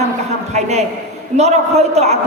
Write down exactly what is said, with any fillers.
কাহাম খাই নাই নরক হয়তো